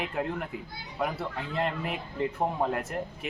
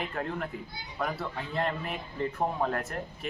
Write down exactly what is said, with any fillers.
કર્યું નથી, પરંતુ અહીંયા એમને એક પ્લેટફોર્મ મળે છે કે